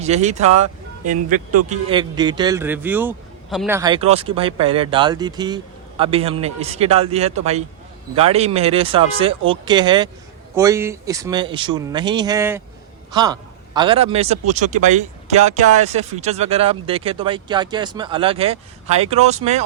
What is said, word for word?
यही था इन्विक्टो की एक डिटेल रिव्यू। हमने हाई क्रॉस की भाई पहले डाल दी थी, अभी हमने इसकी डाल दी है। तो भाई गाड़ी मेरे हिसाब से ओके है, कोई इसमें इशू नहीं है। हाँ, अगर आप मेरे से पूछो कि भाई क्या क्या ऐसे फीचर्स वगैरह हम देखें तो भाई क्या क्या इसमें अलग है हाई क्रॉस में